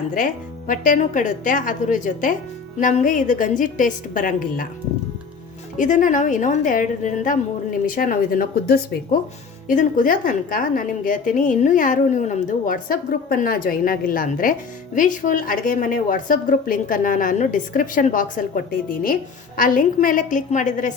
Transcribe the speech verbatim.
ಅಂದರೆ ಹೊಟ್ಟೆನೂ ಕೆಡುತ್ತೆ, ಅದ್ರ ಜೊತೆ ನಮಗೆ ಇದು ಗಂಜಿ ಟೇಸ್ಟ್ ಬರೋಂಗಿಲ್ಲ. ಇದನ್ನು ನಾವು ಇನ್ನೊಂದು ಎರಡರಿಂದ ಮೂರು ನಿಮಿಷ ನಾವು ಇದನ್ನು ಕುದಿಸ್ಬೇಕು. ಇದನ್ನು ಕುದಿಯೋ ತನಕ ನಾನು ನಿಮ್ಗೆ ಹೇಳ್ತೀನಿ, ಇನ್ನೂ ಯಾರು ನೀವು ನಮ್ಮದು ವಾಟ್ಸಪ್ ಗ್ರೂಪನ್ನು ಜಾಯಿನ್ ಆಗಿಲ್ಲ ಅಂದರೆ ವಿಶ್ಫುಲ್ ಅಡುಗೆ ಮನೆ ವಾಟ್ಸಪ್ ಗ್ರೂಪ್ ಲಿಂಕನ್ನು ನಾನು ಡಿಸ್ಕ್ರಿಪ್ಷನ್ ಬಾಕ್ಸಲ್ಲಿ ಕೊಟ್ಟಿದ್ದೀನಿ. ಆ ಲಿಂಕ್ ಮೇಲೆ ಕ್ಲಿಕ್ ಮಾಡಿದರೆ